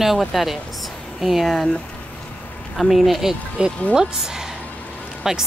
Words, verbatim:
know what that is. And I mean, it, it, it looks